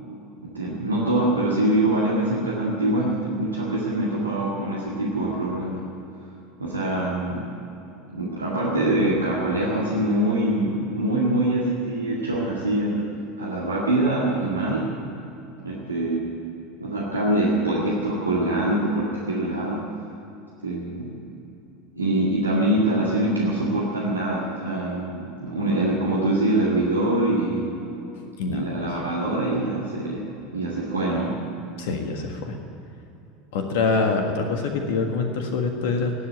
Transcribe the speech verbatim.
Entiendo. No todos, pero sí vivo varias veces en casas antiguas, este, muchas veces me he topado con ese tipo de problemas. O sea, mm, aparte de caballeros así muy, muy, muy así hechos así a, a la rápida, a la mano, este, o sea, cables puestos, colgando por aquel lado, este, y, y también instalaciones que no soportan nada. O sea, un- el- como tú decías, el hervidor y, Y y nada la más. lavadora y ya se, ya se fue, ¿no? Sí, ya se fue. Otra, otra cosa que te iba a comentar sobre esto era